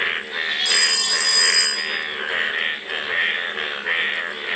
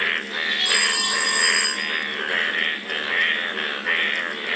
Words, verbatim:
(no speech)